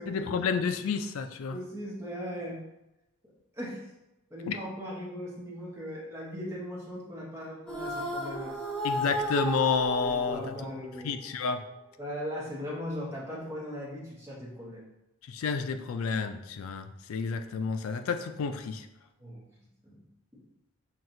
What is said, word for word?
C'est des problèmes de Suisse, ça, tu vois. Aussi, ouais, ouais. On n'est pas encore arrivé à ce niveau que la vie est tellement chiante qu'on n'a pas, qu'on a ces problèmes-là. Exactement, t'as tout Genre, compris, tu vois. voilà, là, c'est vraiment genre, t'as pas de problème dans la vie, tu te cherches des problèmes. Tu cherches des problèmes, tu vois. C'est exactement ça. T'as tout compris. Oh, putain.